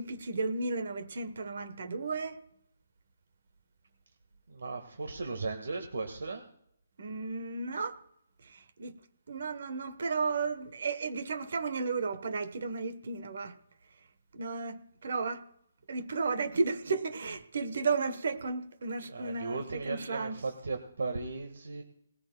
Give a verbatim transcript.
olimpici del millenovecentonovantadue? Ma forse Los Angeles può essere? Mm, no. No, no, no, però e, e, diciamo siamo nell'Europa, dai, ti do un aiutino, va. No, prova, riprova, dai, ti do, ti, ti do una second, una, eh, una gli ultimi second chance. Li abbiamo fatti a Parigi.